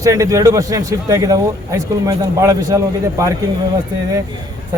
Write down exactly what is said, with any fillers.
Stand ಇದು ಎರಡು bus stand shift ಆಗಿದಾವೆ. ಹೈಸ್ಕೂಲ್ ಮೈದಾನ ಭಾಳ ವಿಶಾಲವಾಗಿದೆ, ಪಾರ್ಕಿಂಗ್ ವ್ಯವಸ್ಥೆ ಇದೆ.